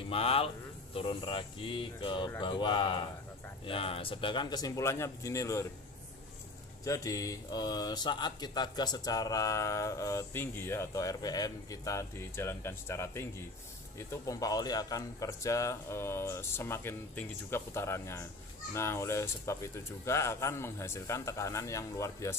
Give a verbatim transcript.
minimal turun lagi ke bawah. Ya, sedangkan kesimpulannya begini lur. Jadi eh, saat kita gas secara eh, tinggi ya, atau R P M kita dijalankan secara tinggi, itu pompa oli akan kerja eh, semakin tinggi juga putarannya. Nah, oleh sebab itu juga akan menghasilkan tekanan yang luar biasa.